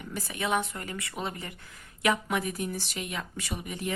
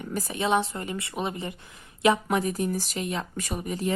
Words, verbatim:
mesela yalan söylemiş olabilir. Yapma dediğiniz şeyi yapmış olabilir.